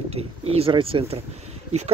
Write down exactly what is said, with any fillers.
из райцентра. И в